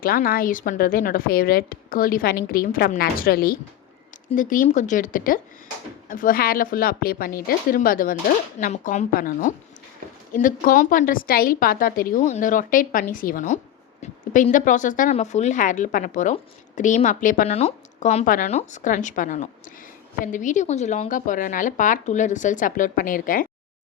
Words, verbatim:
நான் யூஸ் பண்ணுறது என்னோடய favourite curl defining cream from naturally. இந்த க்ரீம் கொஞ்சம் எடுத்துகிட்டு ஹேரில் ஃபுல்லாக அப்ளை பண்ணிவிட்டு திரும்ப அதை வந்து நம்ம காம் பண்ணணும். இந்த காம் பண்ணுற ஸ்டைல் பார்த்தா தெரியும், இந்த ரொட்டேட் பண்ணி சீவணும். இப்போ இந்த ப்ராசஸ் தான் நம்ம ஃபுல் ஹேரில் பண்ண போகிறோம். க்ரீம் அப்ளை பண்ணணும், காம் பண்ணணும், ஸ்க்ரன்ச் பண்ணணும். இப்போ இந்த வீடியோ கொஞ்சம் லாங்காக போகிறதுனால பார்ட் டூவில் ரிசல்ட்ஸ் அப்லோட் பண்ணியிருக்கேன்.